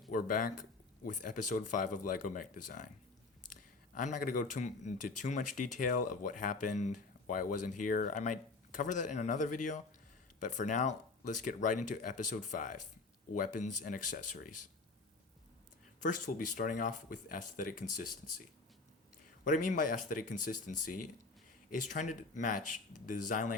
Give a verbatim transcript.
we're back with episode five of LEGO Mech Design. I'm not going to go too, into too much detail of what happened, why I wasn't here. I might cover that in another video, but for now, let's get right into episode five, Weapons and Accessories. First, we'll be starting off with aesthetic consistency. What I mean by aesthetic consistency is trying to match the design